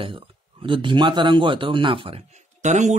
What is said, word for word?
जो धीमा तरंग હોય તો ના ફરે. તરંગ